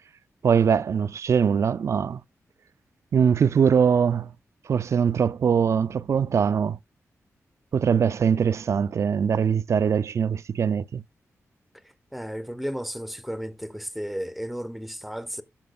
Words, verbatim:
Poi, beh, non succede nulla, ma in un futuro forse non troppo, non troppo lontano potrebbe essere interessante andare a visitare da vicino questi pianeti. Eh, il problema sono sicuramente queste enormi distanze